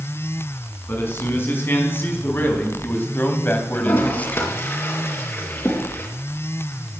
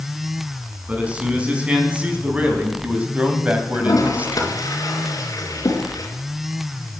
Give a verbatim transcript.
But as soon as his hand seized the railing, he was thrown backward into the street.